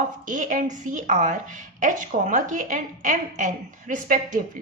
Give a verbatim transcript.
of A and C are H, K and M N respectively.